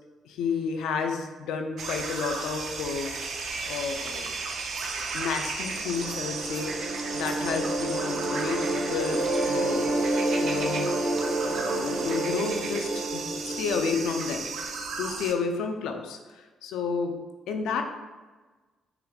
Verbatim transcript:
he has done quite a lot of uh, uh, nasty things, I would say, that has you know made people uh, you know just stay away from them, to stay away from clubs. So in that